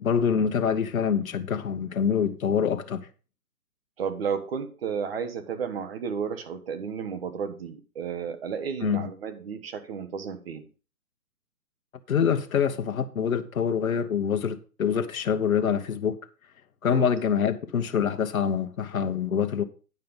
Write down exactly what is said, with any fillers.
برضه المتابعة دي فعلًا بتشجّعهم يكمّلوا ويتطوّروا أكتر. طب لو كنت عايز أتابع مواعيد الورش أو التقديم للمبادرات دي، آآ ألاقي إمم. المعلومات دي بشكل منتظم فين؟ أنت تقدر تتابع صفحات مبادرة تطوّر وغيّر ووزارة وزارة الشباب والرياضة على فيسبوك، وكمان بعض الجمعيات بتنشر الأحداث على مواقعها وجروبات الواتس.